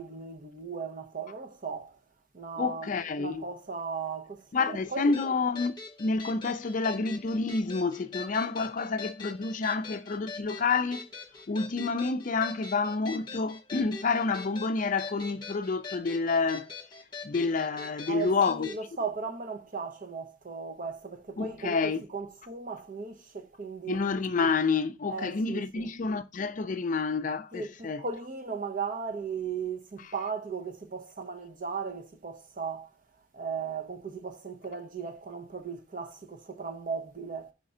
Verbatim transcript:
noi due, una foto, non lo so, una, Ok, una cosa così. guarda, E poi essendo nel contesto dell'agriturismo, se troviamo qualcosa che produce anche prodotti locali, ultimamente anche va molto fare una bomboniera con il prodotto del, del, del Eh luogo. sì, lo so, però a me non piace molto questo perché poi Ok, comunque si consuma, finisce e e non quindi rimane. Ok, eh quindi sì, sì. preferisci un oggetto che rimanga. Sì, Perfetto. piccolino, magari simpatico, che si possa maneggiare, che si possa, eh, con cui si possa interagire, ecco, non proprio il classico soprammobile.